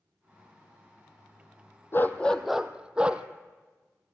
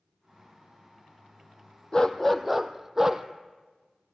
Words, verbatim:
(no speech)